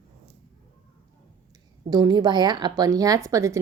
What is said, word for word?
दोन्ही बाह्या आपण ह्याच पद्धतीने